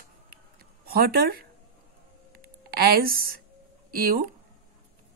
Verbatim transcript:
hotter as you